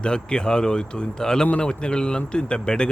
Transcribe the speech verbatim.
ದಹಕ್ಕೆ ಹಾರೋಯಿತು ಇಂಥ ಅಲಮನ ವಚನಗಳಲ್ಲಂತೂ ಇಂಥ ಬೆಡಗ